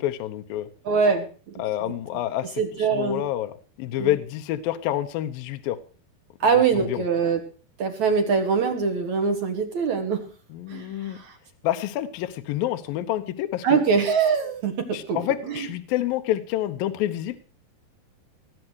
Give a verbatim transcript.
pêche, hein, donc heu, Ouais, à à mon à à cet dix-sept ce heures, moment-là, voilà. Il devait mmh. être dix-sept heures quarante-cinq-dix-huit heures, Ah oui, donc environ. heu, ta femme et ta grand-mère devaient vraiment s'inquiéter là, non? Mmh, bah, c'est ça le pire, c'est que non, elles se sont même pas inquiétées parce Ah que OK. Je ch en comprends. fait, je suis tellement quelqu'un d'imprévisible